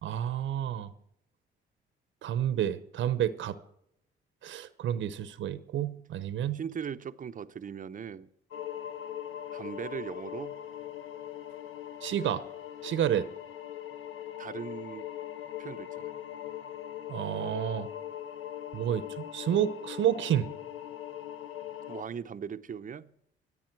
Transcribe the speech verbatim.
아. 담배, 담배갑 그런 게 있을 수가 있고 아니면 힌트를 쪼끔 더 드리면은 담배를 영어로 시가, 시가렛. 다른 표현도 있잖아요. 어 뭐가 있죠? 스모 스모킹. 왕이 담배를 피우면?